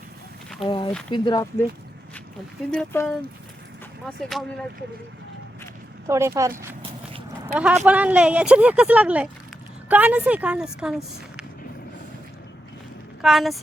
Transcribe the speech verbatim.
पिंजरा आपले पिंजरे पण मासे गावले नाही थोडेफार. हा पण आणलंय, याच्यात एकच लागलाय. कानस आहे, कानस कानस कानस